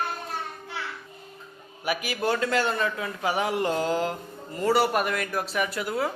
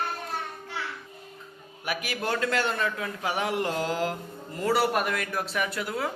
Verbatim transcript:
Lucky board మీద ఉన్నటువంటి పదాల్లో మూడో పదం ఏంటి ఒకసారి చదువు.